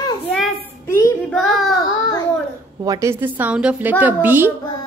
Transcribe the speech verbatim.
Yes. B. B. What is the sound of letter B?